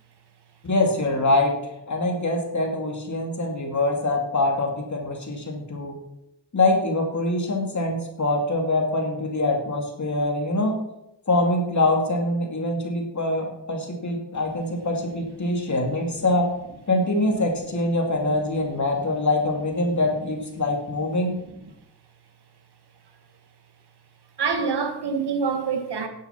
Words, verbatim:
Yes, you're right. And I guess that oceans and rivers are part of the conversation too. Like evaporation sends water vapor into the atmosphere, you know, forming clouds and eventually per- precipit, I can say precipitation. It's a continuous exchange of energy and matter, like a rhythm that keeps life moving. I love thinking of it that